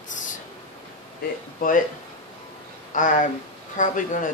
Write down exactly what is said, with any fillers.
It, but I'm probably going to